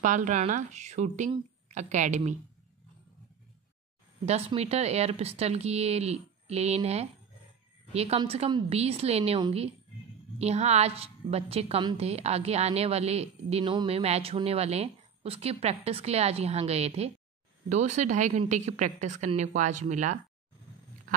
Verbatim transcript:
Pal Rana shooting academy. दस metre air pistol की ये लेन है। ये कम से कम बीस लेनें होंगी। यहाँ आज बच्चे कम थे, आगे आने वाले दिनों में मैच होने वाले हैं, उसकी प्रैक्टिस के लिए आज यहाँ गए थे। दो से ढाई घंटे की प्रैक्टिस करने को आज मिला।